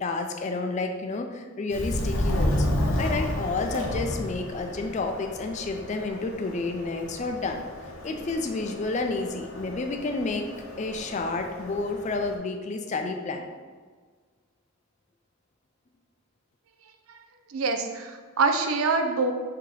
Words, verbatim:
tasks around like you know really sticky notes. I write all subjects, make urgent topics, and shift them into today, next, or done. It feels visual and easy. Maybe we can make a short board for our weekly study plan. Yes, a shared book